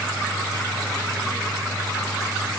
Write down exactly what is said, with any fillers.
(no speech)